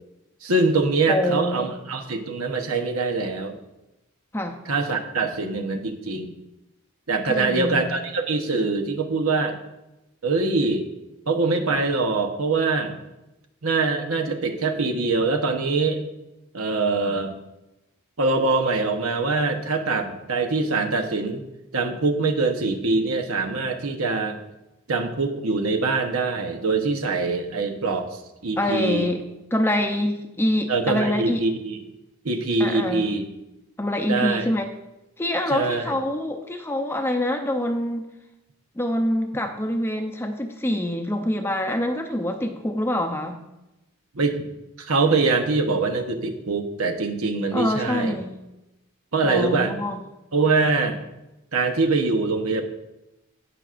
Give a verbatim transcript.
ซึ่งตรงนี้โอเขาเอา้เอาสิทธิ์ตรงนั้นมาใช้ไม่ได้แล้วค่ะถ้าศาลตัดสินอย่างนั้นจริงๆแต่ขอืณะเดียวกันตอนมนี้ก็มีสื่อที่เขาพูดว่าเอ้ยเขาคงไม่ไปหรอกเพราะว่าน่าน่าจะติดแค่ปีเดียวแล้วตอนนี้เอ่อพรบใหม่ออกมาว่าถ้าตราบใดที่ศาลตัดสินจำคุกไม่เกินสี่ปีเนี่ยสามารถที่จะจำคุกอยู่ในบ้านได้โดยที่ใส่ไอ้ปลอก ไอ อี พี กำไรอีเออกำไร อะไรนะ อี อี พี อี พี อ่า อี อ่า พี กำไรอีได้พีใช่ไหมที่เอาใช่ แล้วที่เขาที่เขาอะไรนะโดนโดนกักบริเวณชั้นสิบสี่โรงพยาบาลอันนั้นก็ถือว่าติดคุกหรือเปล่าคะไม่เขาพยายามที่จะบอกว่านั่นคือติดคุกแต่จริงๆมันเออไม่ใช่ใช่เพราะอะอ๋ไรรู้ป่ะอเพราะว่าการที่ไปอยู่โรงพยาบาล